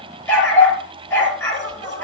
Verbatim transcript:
(no speech)